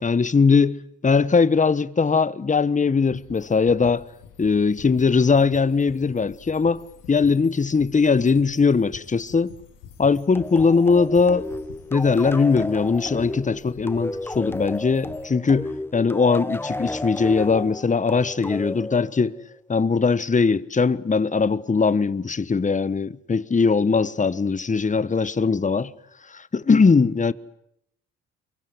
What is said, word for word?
Yani şimdi Berkay birazcık daha gelmeyebilir mesela ya da e, kimdi Rıza gelmeyebilir belki ama diğerlerinin kesinlikle geleceğini düşünüyorum açıkçası. Alkol kullanımına da ne derler bilmiyorum ya. Bunun için anket açmak en mantıklısı olur bence. Çünkü yani o an içip içmeyeceği ya da mesela araçla geliyordur. Der ki ben buradan şuraya geçeceğim. Ben araba kullanmayayım bu şekilde yani. Pek iyi olmaz tarzında düşünecek arkadaşlarımız da var. Yani